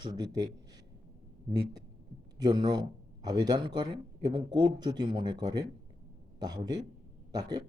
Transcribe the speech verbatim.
কাস্টডিতে নিতে জন্য আবেদন করেন এবং কোর্ট যদি মনে করেন তাহলে তাকে